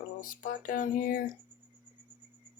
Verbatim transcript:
a little spot down here.